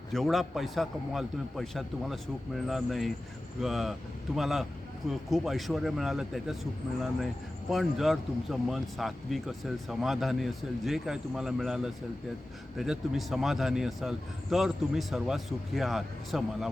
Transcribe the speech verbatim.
जेवढा पैसा कमवाल तुम्ही पैशात तुम्हाला सुख मिळणार नाही, तुम्हाला खूप ऐश्वर मिळालं त्याच्यात सुख मिळणार नाही. पण जर तुमचं मन सात्विक असेल, समाधानी असेल, जे काय तुम्हाला मिळालं असेल त्यात त्याच्यात तुम्ही समाधानी असाल तर तुम्ही सर्वात सुखी आहात असं मला